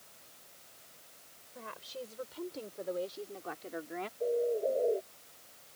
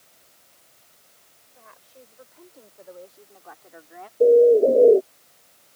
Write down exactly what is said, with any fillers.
Perhaps she's repenting for the way she's neglected her grandson.